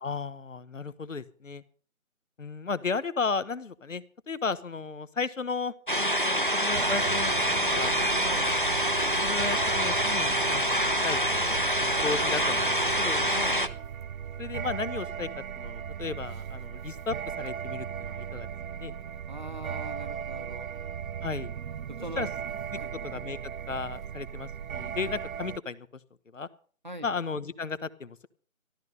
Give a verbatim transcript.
ああ、なるほどですね。うーん、ま、であれば、なんでしょうかね、例えばその、最初の、その、次のお休みの日とか、ま、次のお休みの日に、ま、そのしたい、その掃除だと思うんですけど、それで、ま、何をしたいかっていうのを、例えば、あの、リストアップされてみるっていうのはいかがですかね？ああ、なるほどなるはい。ほど。そのそしたら、すべきことが明確化されてますし、で、なんか紙とかに残しておけば、はい。ま、あの、時間が経っても、そ